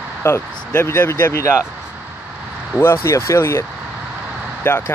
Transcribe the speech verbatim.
uh, w w w dot wealthy affiliate dot com.